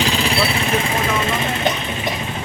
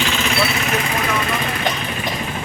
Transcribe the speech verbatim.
What's this one on?